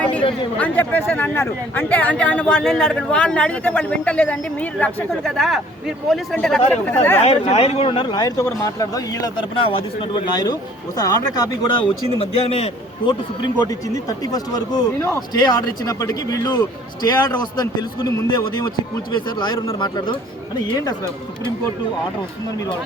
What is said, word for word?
అని చెప్పేసి అని అన్నారు. అంటే అంటే ఆయన వాళ్ళని అడగండి, వాళ్ళని అడిగితే వాళ్ళు వింటలేదండి. మీరు రక్షకులు కదా, మీరు పోలీసులు అంటే రక్షకులు కదా. లాయర్ కూడా ఉన్నారు, లాయర్ తో కూడా మాట్లాడదాం. వీళ్ళ తరఫున వాదిస్తున్నటువంటి లాయర్ ఒకసారి ఆర్డర్ కాపీ కూడా వచ్చింది, మధ్యాహ్నమే కోర్టు సుప్రీం కోర్టు ఇచ్చింది. థర్టీ ఫస్ట్ వరకు స్టే ఆర్డర్ ఇచ్చినప్పటికీ వీళ్ళు స్టే ఆర్డర్ వస్తుందని తెలుసుకుని ముందే ఉదయం వచ్చి కూల్చివేశారు. లాయర్ ఉన్నారు, మాట్లాడదాం. అంటే ఏంటి అసలు సుప్రీం కోర్టు ఆర్డర్ వస్తుందని మీరు